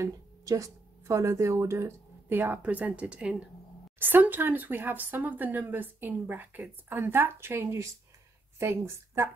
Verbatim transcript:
and just follow the order they are presented in. Sometimes we have some of the numbers in brackets, and that changes things. That